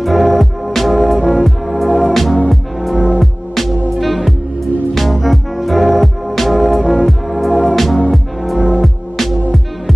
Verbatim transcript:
(no speech)